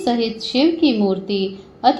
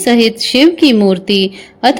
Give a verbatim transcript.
सहित शिव की मूर्ति अथवा